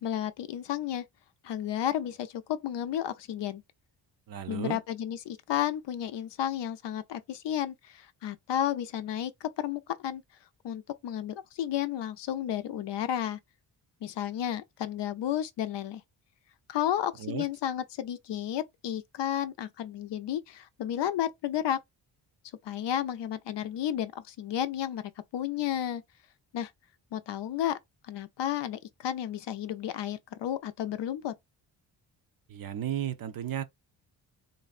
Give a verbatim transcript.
melewati insangnya agar bisa cukup mengambil oksigen. Lalu, Beberapa jenis ikan punya insang yang sangat efisien atau bisa naik ke permukaan untuk mengambil oksigen langsung dari udara. Misalnya ikan gabus dan lele. Kalau oksigen terus, sangat sedikit, ikan akan menjadi lebih lambat bergerak supaya menghemat energi dan oksigen yang mereka punya. Nah, mau tahu nggak kenapa ada ikan yang bisa hidup di air keruh atau berlumpur? iya nih tentunya